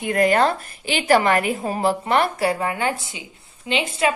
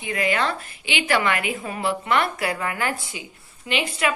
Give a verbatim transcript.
બાકી રહ્યા એ તમારે હોમવર્કમાં કરવાના છે. નેક્સ્ટ